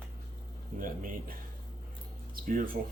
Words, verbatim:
And that meat, it's beautiful.